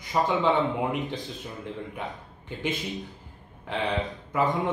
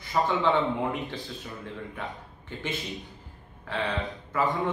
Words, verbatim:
সকালবেলা morning testosterone লেভেলটাকে বেশি প্রাধান্য